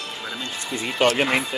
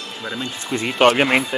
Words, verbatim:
veramente squisito ovviamente.